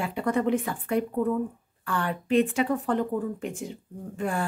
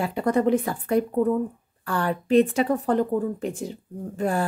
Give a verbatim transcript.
একটা কথা বলি, সাবস্ক্রাইব করুন আর পেজটাকেও ফলো করুন। পেজের